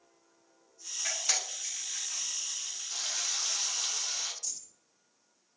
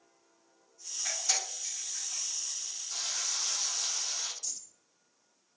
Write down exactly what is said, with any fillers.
(no speech)